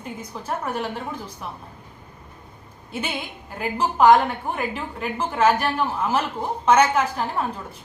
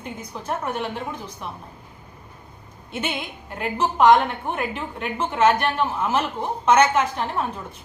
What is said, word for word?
తీసుకొచ్చారు, ప్రజలందరూ కూడా చూస్తూ ఉన్నారు. ఇది రెడ్ బుక్ పాలనకు, రెడ్ రెడ్ బుక్ రాజ్యాంగం అమలుకు పరాకాష్ట అని మనం చూడొచ్చు.